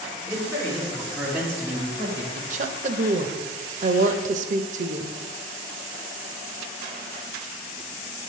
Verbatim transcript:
It's very difficult for events to be recorded. Shut the door. I want to speak to you.